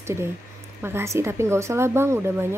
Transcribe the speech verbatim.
Jadi makasih, tapi nggak usah lah bang, udah banyak